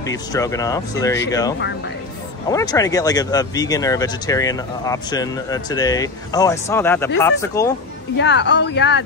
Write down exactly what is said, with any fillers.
beef stroganoff. So and there you go. Parm bites. I want to try to get like a, a vegan or a vegetarian uh, option uh, today. Oh, I saw that, the this popsicle. Is, yeah, oh yeah.